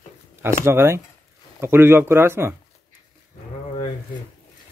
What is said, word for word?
Aslida qarang. Qo'lingizga olib ko'rasizmi?